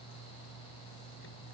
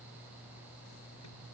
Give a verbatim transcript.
(no speech)